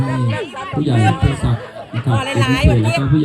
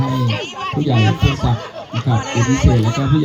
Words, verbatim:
ให้ผู้ใหญ่เทศศักดิ์นะครับเป็นพิเศษแล้วก็ผู้